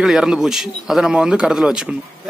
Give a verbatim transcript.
இறந்து போச்சு. அதை நம்ம வந்து கருத்துல வச்சுக்கணும்.